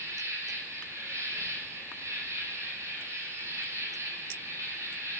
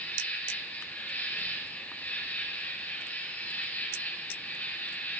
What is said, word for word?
(no speech)